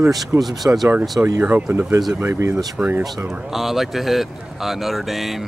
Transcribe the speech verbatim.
Other schools besides Arkansas you're hoping to visit maybe in the spring or summer? Uh, I'd like to hit uh, Notre Dame,